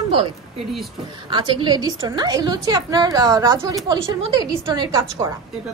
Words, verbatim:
বলে এডি স্টোন। আচ্ছা এগুলো এডি স্টোন না, এগুলো হচ্ছে আপনার রাজওয়ারি পলিশের মধ্যে এডি স্টোনের কাজ করা। এটা